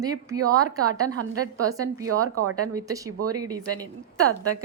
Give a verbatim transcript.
ఇది pure cotton, hundred percent pure cotton with shibori design. ఎంత అద్దగా